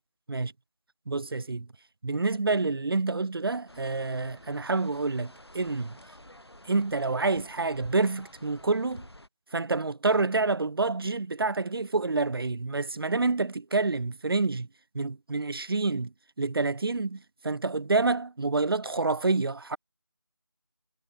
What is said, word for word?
ماشي. بص يا سيدي، بالنسبة للي انت قلته ده، آه انا حابب اقول لك انه انت لو عايز حاجة بيرفكت من كله، فانت مضطر تعلى بالبادجت بتاعتك دي فوق ال أربعين. بس ما دام انت بتتكلم في رينج من من عشرين ل تلاتين، فانت قدامك موبايلات خرافية